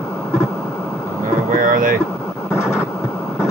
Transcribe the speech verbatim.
Uh, where are they?